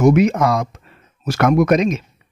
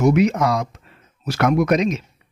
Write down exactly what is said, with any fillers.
तो भी आप उस काम को करेंगे।